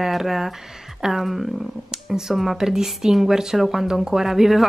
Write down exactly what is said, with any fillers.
per, um, insomma, per distinguercelo quando ancora viveva